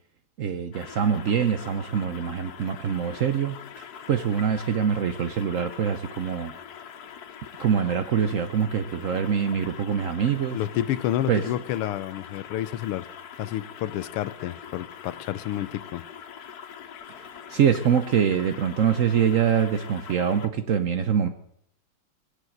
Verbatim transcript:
Eh, ya estábamos bien, ya estábamos como en, imagen, en modo serio. Pues hubo una vez que ella me revisó el celular, pues así como, como de mera curiosidad, como que puso a ver mi, mi grupo con mis amigos. Lo típico, ¿no? Lo pues, típico que la mujer revisa el celular así por descarte, por parcharse un momentico. Sí, es como que de pronto no sé si ella desconfiaba un poquito de mí en esos momentos.